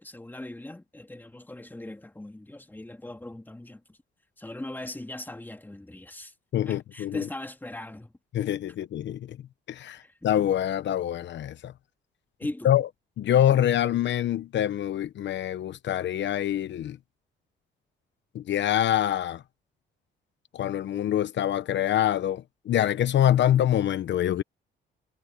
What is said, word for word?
según la Biblia, eh, teníamos conexión directa con el Dios. Ahí le puedo preguntar muchas cosas. Seguro me va a decir, ya sabía que vendrías. Te estaba esperando. Está buena, está buena esa. ¿Y tú? Yo, yo realmente me, hu- me gustaría ir ya cuando el mundo estaba creado. Ya de que son a tantos momentos que yo